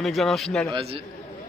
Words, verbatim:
Mon examen final. Vas-y.